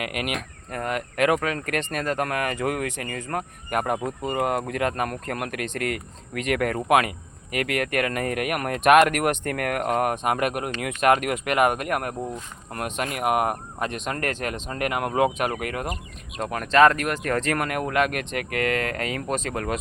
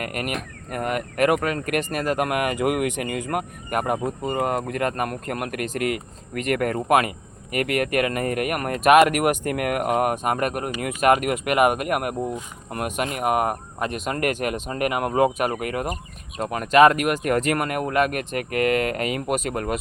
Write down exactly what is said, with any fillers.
એની aeroplane ક્રેશની અંદર તમે જોયું હશે ન્યૂઝમાં કે આપણા ભૂતપૂર્વ ગુજરાતના મુખ્યમંત્રી શ્રી વિજયભાઈ રૂપાણી એ બી અત્યારે નહીં રહ્યા. અમે ચાર દિવસથી મેં સાંભળ્યા કરું ન્યૂઝ ચાર દિવસ પહેલાં આવે ગયેલી. અમે બહુ અમે શનિ આજે સન્ડે છે એટલે સન્ડેના અમે બ્લોગ ચાલુ કર્યો હતો તો પણ ચાર દિવસથી હજી મને એવું લાગે છે કે એ ઇમ્પોસિબલ વસ્તુ